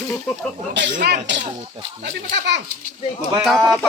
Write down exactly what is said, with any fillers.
Sabi mo tapang.